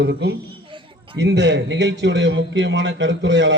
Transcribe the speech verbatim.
இந்த நிகழ்ச்சியுடைய முக்கியமான கருத்துரையாளர்